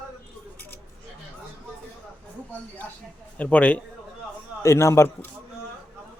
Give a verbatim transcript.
এরপরে এই নাম্বার